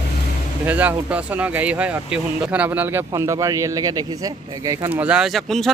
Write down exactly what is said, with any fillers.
দুহেজাৰ সোতৰ চনৰ গাড়ী হয়, অতি সুন্দৰ। এখন আপোনালোকে ফ্ৰণ্টৰ পৰা ৰিয়েললৈকে দেখিছে গাড়ীখন মজা হৈছে। কোন